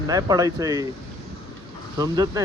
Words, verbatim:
नाही पडायचंय, समजत नाही.